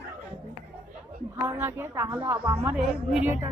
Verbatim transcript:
ভালো লাগে তাহলে আমার এই ভিডিওটা